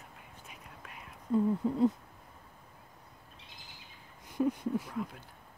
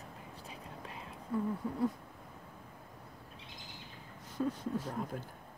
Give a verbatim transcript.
He's taking a bath. Mm-hmm. Robin.